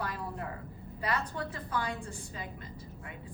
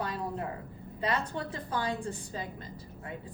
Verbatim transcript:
spinal nerve. That's what defines a segment, right? It's